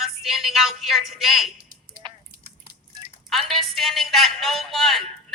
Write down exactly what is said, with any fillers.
standing out here today. Understanding that no one